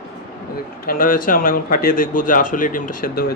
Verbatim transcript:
ঠান্ডা হয়েছে, আমরা এখন ফাটিয়ে দেখবো যে আসলে ডিমটা সেদ্ধ হয়েছে।